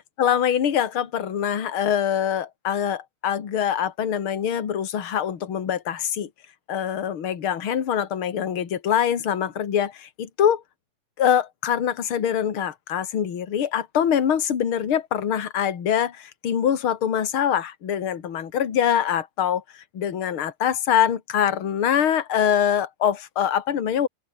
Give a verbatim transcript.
Selama ini Kakak pernah, eee, aga agak, apa namanya, berusaha untuk membatasi, eee, megang handphone atau megang gadget lain selama kerja, itu, eee, karena kesadaran Kakak sendiri atau memang sebenarnya pernah ada timbul suatu masalah dengan teman kerja atau dengan atasan karena, eee, off eee, apa namanya